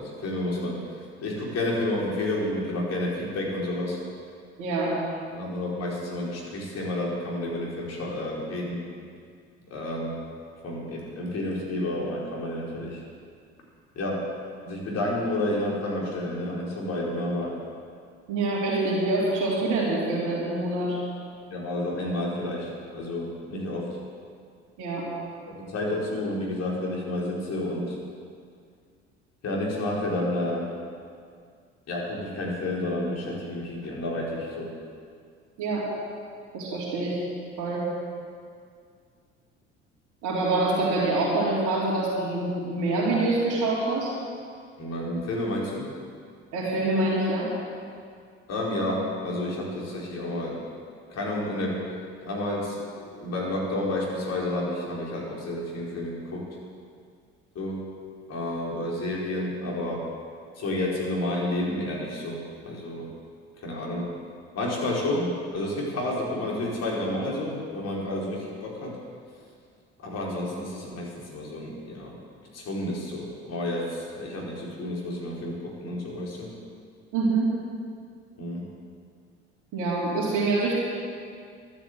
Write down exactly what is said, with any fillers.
Also Filme muss man ich gucke gerne Filmempfehlungen und gebe auch gerne Feedback und sowas. Ja. Aber meistens so ein Gesprächsthema, dann kann man über den Film schon äh, reden. Ähm, vom Empfehlungsgeber, oder kann man ja natürlich ja, sich bedanken oder jemand Fragen stellen, ja, eins von beiden, ja. Ja, richtig. Wie oft schaust du denn den Film im Monat? Ja, also einmal vielleicht, also nicht oft. Ja. Also Zeit dazu und wie gesagt, wenn ich mal sitze und ja, nichts mache, dann äh, ja, gucke ich keinen Film, sondern beschäftige mich mit dem anderweitig so. Ja, das verstehe ich voll. Aber war das dann bei dir auch eine Phase, dass du mehr Videos geschaut hast? Und beim Filme meinst du? Ja, Filme meine ich ja. Ähm, ja, also ich habe tatsächlich auch mal, keine Ahnung, damals beim Lockdown beispielsweise habe ich, hab ich halt auch sehr viele Filme geguckt. So, äh, oder Serien, aber so jetzt im normalen Leben eher nicht so. Also, keine Ahnung. Manchmal schon. Also es gibt Phasen, wo man natürlich zwei, drei Mal so, wenn man gerade so richtig Bock hat. Aber ansonsten ist es meistens immer so ein, ja, gezwungenes so. Oh, jetzt, ich habe nichts zu tun, jetzt muss ich mal einen Film gucken und so, weißt du. Mhm. Mhm. Ja, deswegen, also ich